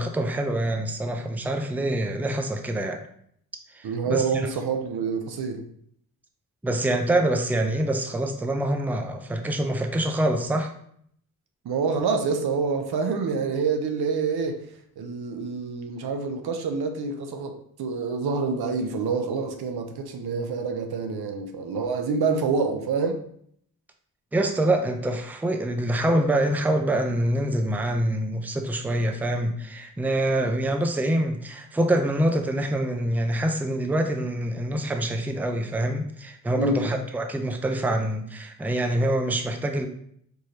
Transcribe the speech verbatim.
خطوة حلوة يعني الصراحة، مش عارف ليه ليه حصل كده يعني. بس هو والصحاب فصيل. بس يعني بتاع ده، بس يعني ايه، بس خلاص طالما هم فركشوا، هم فركشوا خالص صح؟ ما هو خلاص يا اسطى، هو فاهم يعني، هي دي اللي هي ايه، ال- مش عارف، القشة التي قصفت ظهر البعير، فاللي هو خلاص كده ما اعتقدش ان هي فيها رجعة تاني يعني، فاللي هو عايزين بقى نفوقه، فاهم. يا اسطى لا، انت فوق اللي حاول بقى ايه، نحاول بقى ننزل معاه نبسطه شويه، فاهم. ن... يعني بص ايه، فكك من نقطه ان احنا من يعني حاسس ان دلوقتي ان النصح مش هيفيد قوي، فاهم. ان هو برضه امم. حالته اكيد مختلفه عن، يعني هو مش محتاج